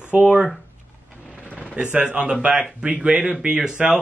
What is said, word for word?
four. It says on the back, be greater, be yourself.